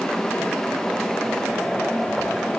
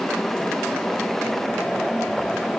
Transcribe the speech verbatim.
(no speech)